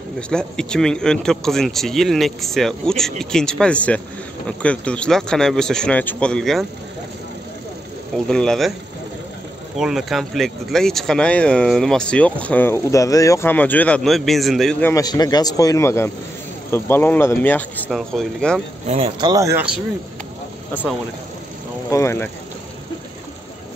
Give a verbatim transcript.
Do'stlar, ikki ming o'n to'qqizinchi yil Nexia uch ikkinchi pozitsiya. Ko'rib turibsizlar, qanday bo'lsa shuni aytib qo'yilgan. Oldinlari polni komplekt dedilar, hech qanday nimasi yo'q, udari yo'q, hamma joy radnoy benzinda yurgan mashina, gaz qo'yilmagan. Balonlari myaxkisdan qo'yilgan. Mana, qalay, yaxshimi? Assalomu alaykum. Qo'ymaylar.